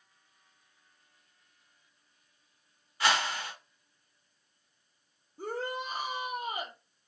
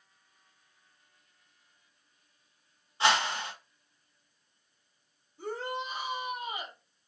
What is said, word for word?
Roar!